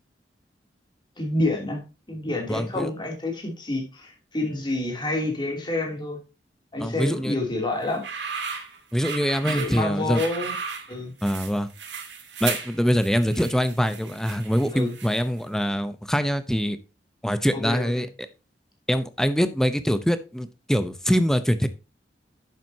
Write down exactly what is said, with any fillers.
Kinh điển á? Kinh điển thì anh Vâng, ví dụ không, anh thấy phim gì phim gì hay thì anh xem thôi. Anh ờ, ví dụ xem như nhiều thể loại lắm. ví dụ như em Ví ấy dụ thì ờ, giờ Marvel. Ừ. à vâng. Đấy, từ bây giờ để em giới thiệu cho anh vài cái à, mấy bộ phim Ừ. mà em gọi là khác nhá. Thì ngoài chuyện Ok, ra ok. ấy, em anh biết mấy cái tiểu thuyết kiểu phim mà truyền thể